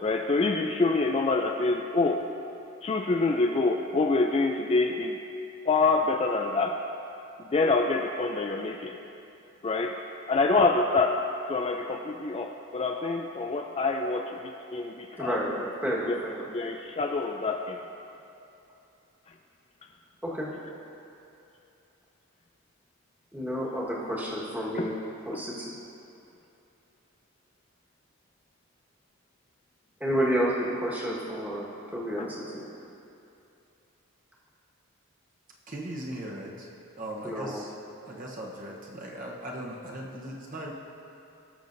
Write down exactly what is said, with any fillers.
right? So if you show me a number that says, oh, two seasons ago, what we're doing today is far better than that, then I'll get the point that you're making, right? And I don't have the stats, so I might be completely off. But I'm saying from what I watch week in, week out, right, right. There, there is shadow of that thing. Okay. No other question from me for City. Anybody else with a question for Toby and City? Katie isn't here, right? Um, I no. guess I guess I'll direct. Like I, I don't, I don't. It's not